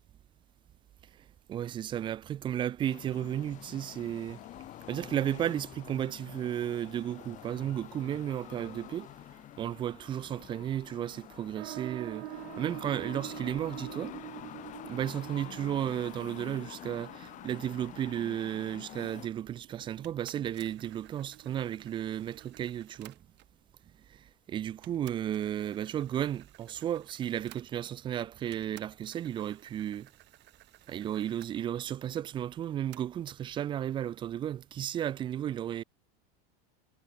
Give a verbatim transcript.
Ouais, c'est ça. Mais après, comme la paix était revenue, tu sais, c'est. On va dire qu'il n'avait pas l'esprit combatif euh, de Goku. Par exemple, Goku, même en période de paix, on le voit toujours s'entraîner, toujours essayer de progresser. euh. Même quand, lorsqu'il est mort, dis-toi, bah, il s'entraînait toujours euh, dans l'au-delà jusqu'à. Il a développé le. Jusqu'à développer le Super Saiyan trois. Bah, ça, il l'avait développé en s'entraînant avec le maître Kaiô, tu vois. Et du coup, euh, bah, tu vois, Gohan, en soi, s'il avait continué à s'entraîner après l'arc Cell, il aurait pu. Enfin, il aurait, il, ose- il aurait surpassé absolument tout le monde. Même Goku ne serait jamais arrivé à la hauteur de Gohan. Qui sait à quel niveau il aurait